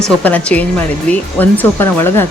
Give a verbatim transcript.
ಸೋಪನ change ಮಾಡಿದ್ವಿ. ಒಂದು ಸೋಪನ ಒಳಗೆ